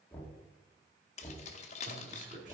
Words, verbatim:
Uh, description.